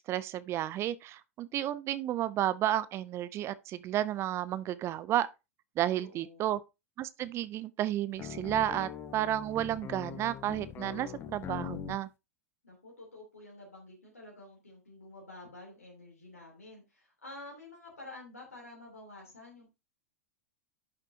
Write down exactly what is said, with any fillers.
stress sa biyahe, unti-unting bumababa ang energy at sigla ng mga manggagawa. Dahil dito, mas nagiging tahimik sila at parang walang gana kahit na nasa trabaho na. Naku, totoo po yung nabanggit niyo, talagang unti-unting bumababa yung energy namin. Ah, may mga paraan ba para mabawasan yung